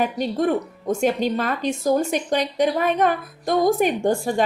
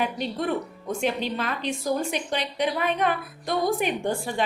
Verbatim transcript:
अपने गुरु उसे अपनी माँ की सोल से कनेक्ट करवाएगा तो उसे दस हजार